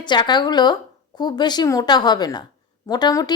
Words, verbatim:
চাকাগুলো খুব বেশি মোটা হবে না, মোটামুটি